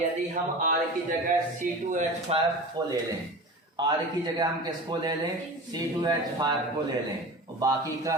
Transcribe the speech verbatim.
यदि हम R की जगह सी टू एच फाइव को ले लें, R की जगह हम किसको ले लें, सी टू एच फाइव को ले लें, बाकी का